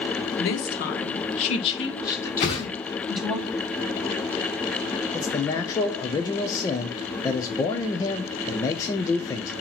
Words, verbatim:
This time, she changed the turnip into a hole. It's the natural, original sin that is born in him and makes him do things